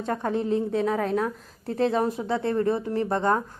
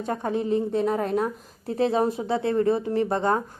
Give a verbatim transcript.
च्या खाली लिंक देणार आहे ना, तिथे जाऊन सुद्धा ते व्हिडिओ तुम्ही बघा.